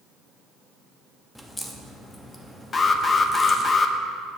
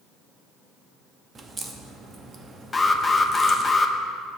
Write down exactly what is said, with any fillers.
(no speech)